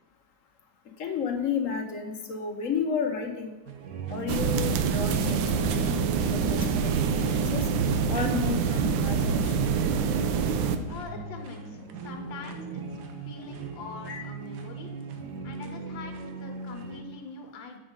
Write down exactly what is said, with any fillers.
I can only imagine. So, when you are writing, are you drawing anything from your personal experiences or more from imagination? Uh, it's a mix. Sometimes it's feeling or a memory, and other times it's a completely new idea.